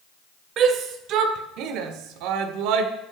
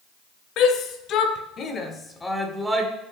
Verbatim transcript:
Mister Penis, I'd like